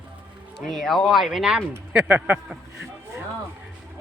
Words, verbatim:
นี่เอาอ้อยไว้น้ำ